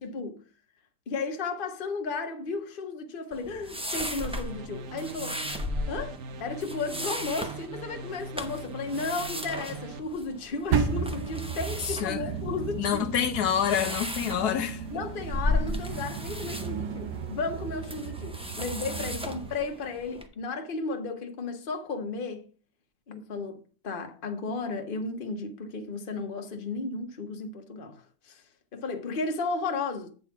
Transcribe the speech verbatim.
Tipo, e aí a gente tava passando lugar, eu vi os shows do tio, eu falei, tem que ir no show do tio. Aí ele falou, hã? Era tipo antes do almoço, você vai comer antes do almoço? Eu falei, não interessa, churros do tio, é churros do tio, tem que comer churros do tio. Não tem hora, não tem hora. Não tem hora, não tem lugar, tem que comer churros do tio. Vamos comer o churros do tio. Levei pra ele, comprei pra ele. Na hora que ele mordeu, que ele começou a comer, ele falou, tá, agora eu entendi por que, que você não gosta de nenhum churros em Portugal. Eu falei, porque eles são horrorosos.